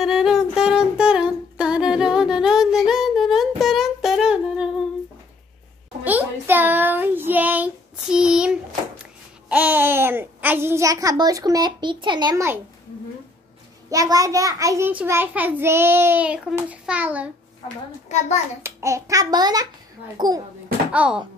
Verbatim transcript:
Então, gente, é, a gente já acabou de comer pizza, né, mãe? Uhum. E agora a gente vai fazer, como se fala? Cabana. Cabana. É, cabana vai, com, ó,